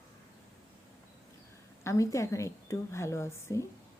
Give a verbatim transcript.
আমি তো এখন একটু ভালো আছি।